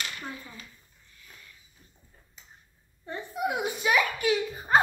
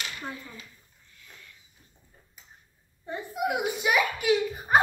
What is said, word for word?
My turn. This is shaking.